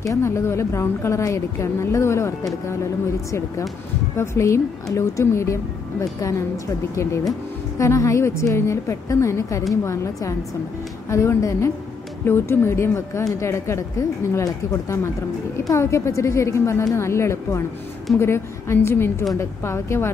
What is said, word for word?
നല്ലതുപോലെ ബ്രൗൺ കളറായി എടുക്കുക, നല്ലതുപോലെ വറുത്തെടുക്കുക, നല്ലപോലെ മുരിച്ചെടുക്കുക. അപ്പോൾ ഫ്ലെയിം ലോ ടു മീഡിയം വെക്കാനാണ് ശ്രദ്ധിക്കേണ്ടത്. കാരണം ഹൈ വെച്ച് കഴിഞ്ഞാൽ പെട്ടെന്ന് തന്നെ കരിഞ്ഞു പോകാനുള്ള ചാൻസ് ഉണ്ട്. അതുകൊണ്ട് തന്നെ ലോ ടു മീഡിയം വെക്കുക. എന്നിട്ട് ഇടയ്ക്കിടയ്ക്ക് നിങ്ങൾ ഇളക്കി കൊടുത്താൽ മാത്രം മതി. ഈ പാവയ്ക്ക പച്ചടി ശരിക്കും പറഞ്ഞാൽ നല്ല എളുപ്പമാണ്. നമുക്കൊരു അഞ്ച് മിനിറ്റ് കൊണ്ട് പാവയ്ക്ക